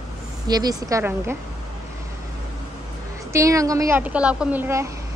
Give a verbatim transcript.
ये भी इसी का रंग है। तीन रंगों में ये आर्टिकल आपको मिल रहा है।